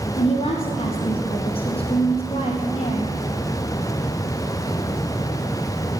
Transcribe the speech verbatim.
When he last passed through the woods, his room was bright and airy.